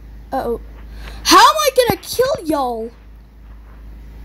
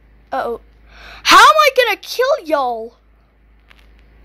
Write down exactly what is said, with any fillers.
Uh-oh. How am I gonna kill y'all?